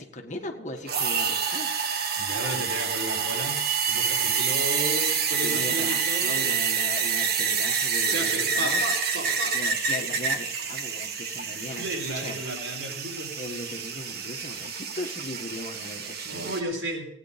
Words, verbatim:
¿Estás corneta? ¿Puedo decir que la pescada? Ya, pero te pega por la cola. Como capítulo... No, la esperancia de... Se hace papá, papá. Bueno, sí, la verdad, vamos, que es una liana. Es lo que digo, completo. ¿Qué es lo que diríamos a la verdad? Oh, yo sé.